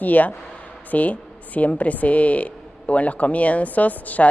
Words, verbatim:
¿sí? Siempre se, o en los comienzos, ya